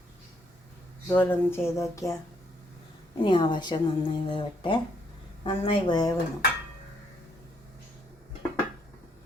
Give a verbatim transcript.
ഇതുപോലെ ഒന്ന് ചെയ്ത് നോക്കിയാൽ. ഇനി ആ വശം നന്നായി വേവട്ടെ. നന്നായി വേവണം.